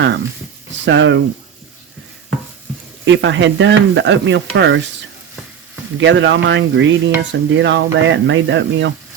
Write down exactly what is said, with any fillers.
Um, so, if I had done the oatmeal first, gathered all my ingredients and did all that and made the oatmeal,